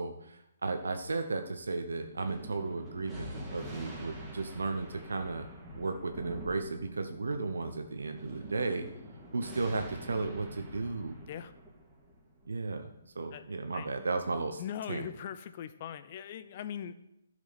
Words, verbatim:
So I, I said that to say that I'm in total agreement with just learning to kind of work with and embrace it, because we're the ones at the end of the day who still have to tell it what to do. Yeah. Yeah. So, Uh, yeah, my I, bad. That was my little no, you're tangent. perfectly fine. I I mean,